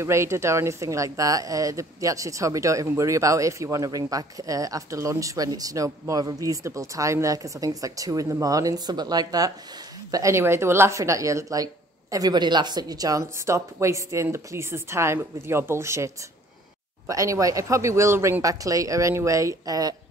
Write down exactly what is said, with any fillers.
raided or anything like that. Uh, they, they actually told me don't even worry about it if you want to ring back uh, after lunch when it's, you know, more of a reasonable time there, because I think it's like two in the morning, something like that. But anyway, they were laughing at you, like, everybody laughs at you, John. Stop wasting the police's time with your bullshit. But anyway, I probably will ring back later anyway. Uh,